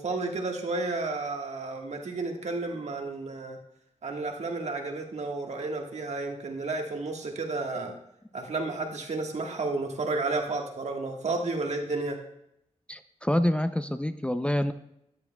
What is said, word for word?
صلي كده شوية. ما تيجي نتكلم عن عن الأفلام اللي عجبتنا ورأينا فيها، يمكن نلاقي في النص كده أفلام محدش فينا سمعها ونتفرج عليها في وقت فراغنا. فاضي ولا إيه الدنيا؟ فاضي معاك يا صديقي والله. أنا